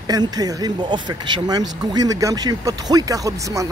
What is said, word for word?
אין תיירים באופק, השמיים סגורים וגם כשהם פתחו ייקח עוד זמן.